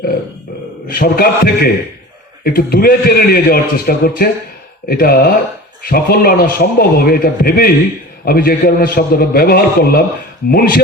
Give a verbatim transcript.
সরকার থেকে একটু দূরে টেনে নিয়ে যাওয়ার চেষ্টা করছে। এটা সাফল্য আনা সম্ভব হবে এটা ভেবেই আমি যে কারণে শব্দটা ব্যবহার করলাম। মুন্সি